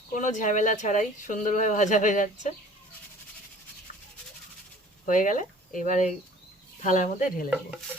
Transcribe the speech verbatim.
কোনো ঝামেলা ছাড়াই সুন্দরভাবে ভাজা হয়ে যাচ্ছে। হয়ে গেলে এবারে থালার মধ্যে ঢেলে দেবো।